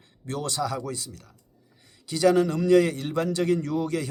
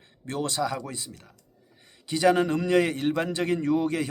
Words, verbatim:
묘사하고 있습니다. 기자는 음녀의 일반적인 유혹에